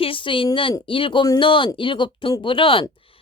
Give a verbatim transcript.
수 있는 일곱 논, 일곱 등불은